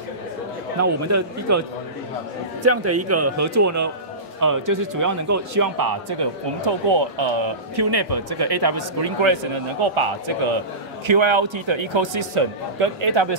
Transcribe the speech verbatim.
那我们的一个这样的一个合作呢，呃，就是主要能够希望把这个我们透过呃 Q N A P 这个 A W S Green Grass 呢，能够把这个 Q I O T 的 ecosystem 跟 A W S